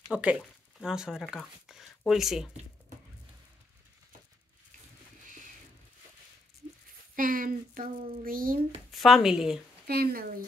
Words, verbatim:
Ok, vamos a ver acá. We'll see. Family. Family. Family.